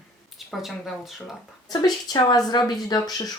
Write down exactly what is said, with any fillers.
Ci pociągnęło trzy lata. Co byś chciała zrobić do przyszłości?